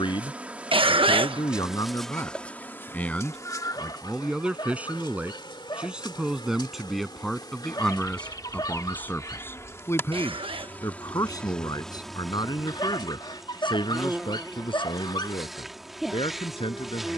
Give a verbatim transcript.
breed hold their young on their back. And, like all the other fish in the lake, she supposed them to be a part of the unrest up on the surface. Fully paid. Their personal rights are not interfered with, save in respect to the solemn of the locals. They are contented and